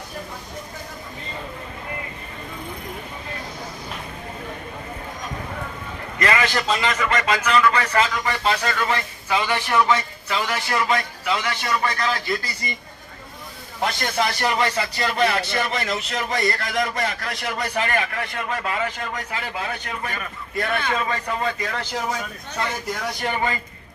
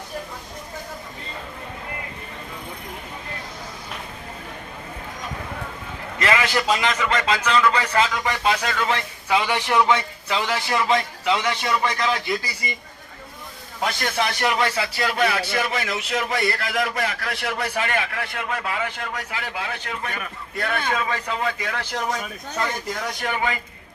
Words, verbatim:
तेराशे पन्नास रुपये, पंचावन्न रुपये, साठ रुपये, पासष्ट रुपये, चौदाशे रुपये, चौदाशे रुपये, चौदाशे रुपये करा. जेटीसी पाचशे, सहाशे रुपये, सातशे रुपये, आठशे रुपये, नऊशे रुपये, एक हजार रुपये, अकराशे रुपये, साडे अकराशे रुपये, बाराशे रुपये, साडे बाराशे रुपये, तेराशे रुपये, सव्वा तेराशे रुपये, साडे तेराशे रुपये,